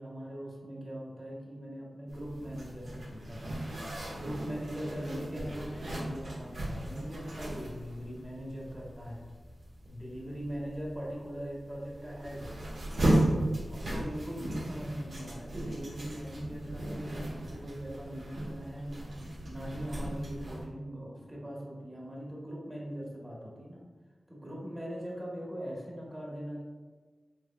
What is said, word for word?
हमारे उसमें क्या होता है कि मैंने अपने ग्रुप मैनेजर से पूछा था। ग्रुप मैनेजर का डिलीवरी मैनेजर करता है। डिलीवरी मैनेजर पर्टिकुलर एक प्रोजेक्ट का हेड ना ही हमारी उसके पास होती है, हमारी तो ग्रुप मैनेजर से बात होती है ना। तो ग्रुप मैनेजर का मेरे को ऐसे नकार देना